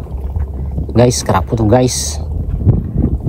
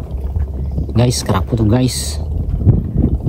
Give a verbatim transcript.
Guys, kerapu tuh guys.